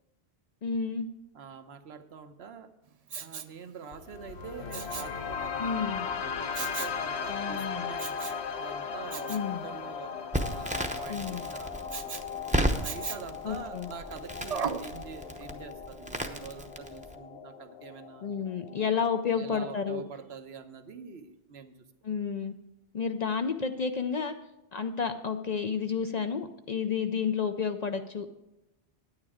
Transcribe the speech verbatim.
హ్మ్. ఆ! మాట్లాడుతా ఉంటా. ఆహ్, నేను రాసేదైతే రాజకీయాల హ్మ్. గురించే. అంటే రాస్తుంటే అవును. అదంతా హ్మ్. మొత్తము ఆహ్, హ్మ్. పాయింట్‌లుగా రాస్తా. ఆ నైట్ అదంతా ఓకే. నా కథకి ఏం జే ఏం చేస్తది? ఈ రోజంతా చూసుకుంటా కథకేమైనా హ్మ్. ఎలా ఎలా ఉపయోగపడతారు? ఉపయోగపడతది అన్నది నేను చూసుకుంటా. హ్మ్. మీరు దాన్ని ప్రత్యేకంగా అంత ఓకే. ఇది జూసాను. ఇది దీంట్లో ఉపయోగపడొచ్చు.